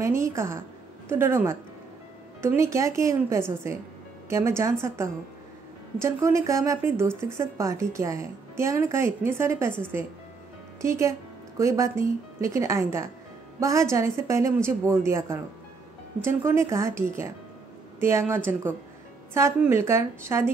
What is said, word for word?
मैंने ही कहा, तो डरो मत। तुमने क्या किया उन पैसों से, क्या मैं जान सकता हूँ? जनको ने कहा, मैं अपनी दोस्त के साथ पार्टी किया है। तियांग ने कहा, इतने सारे पैसों से? ठीक है, कोई बात नहीं, लेकिन आइंदा बाहर जाने से पहले मुझे बोल दिया करो। जनको ने कहा, ठीक है। तियांग और जनको साथ में मिलकर शादी